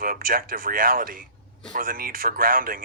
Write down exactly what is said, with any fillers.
objective reality, or the need for grounding